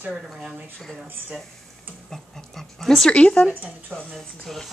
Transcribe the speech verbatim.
Stir it around, make sure they don't stick. Mister Ethan. About ten to twelve minutes until the